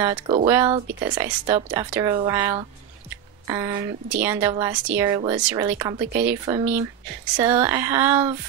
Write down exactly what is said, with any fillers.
not go well because I stopped after a while. Um, the end of last year was really complicated for me. So I have